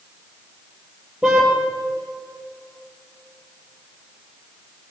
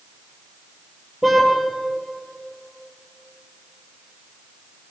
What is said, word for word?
(no speech)